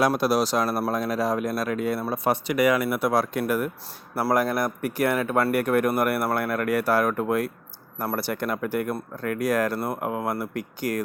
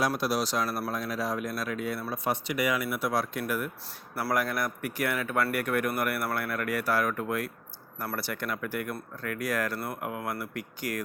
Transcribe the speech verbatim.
രണ്ടാമത്തെ ദിവസമാണ്. നമ്മളങ്ങനെ രാവിലെ തന്നെ റെഡിയായി. നമ്മുടെ ഫസ്റ്റ് ഡേ ആണ് ഇന്നത്തെ വർക്കിൻ്റെത്. നമ്മളങ്ങനെ പിക്ക് ചെയ്യാനായിട്ട് വണ്ടിയൊക്കെ വരുമെന്ന് പറഞ്ഞ് നമ്മളങ്ങനെ റെഡിയായി താഴോട്ട് പോയി. നമ്മുടെ ചെക്കൻ അപ്പോഴത്തേക്കും റെഡി ആയിരുന്നു. അവൻ വന്ന് പിക്ക് ചെയ്തു.